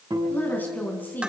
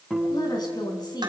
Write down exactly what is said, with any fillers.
Let us go and see.